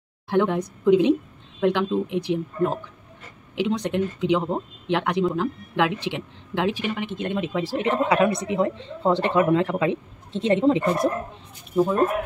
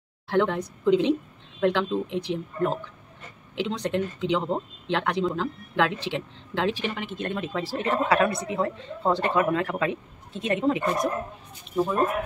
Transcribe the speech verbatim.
Hello guys, good evening. Welcome to H G M blog. Etu mor second video hobo. Yat aji moi banam garlic chicken. Garlic chicken kane kiki lagi moi dekhoi disu. Etu eta saধাৰণ recipe hoy. Sahojate ghor banoi khabo pari. Kiki lagibo moi dekhoi disu. Nohoru,